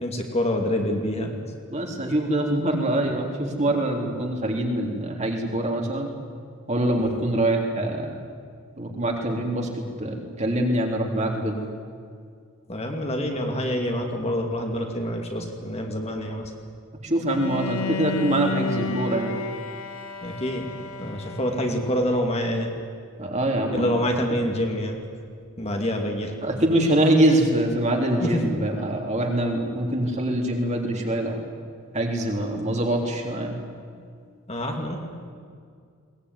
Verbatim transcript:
يمسك كرة ودريبل بيها. بس هشوف كده في مرة، أيوة شوف مرة نكون خارجين من حيز كورة مثلا، أقول له لما تكون رايح آه، لما يكون معاك تمرين باسكت آه، كلمني أنا أروح معاك كده. طب يا عم لغيني ولا حاجة، يجي معاكم برضه، كل واحد بقاله كتير ما لعبش باسكت من أيام زمان يعني مثلا. شوف يا عم واسع كده كده تكون معانا في حجز الكورة يعني. أكيد مش هفوت حجز الكورة ده لو معايا، اه يا عم إلا لو معايا تمرين جيم يعني بعديها بجيلك. أكيد مش هنحجز في في ميعاد الجيم بقى، أو إحنا ممكن نخلي الجيم بدري شوية لو حاجز ما ما ظبطش يعني. اه احنا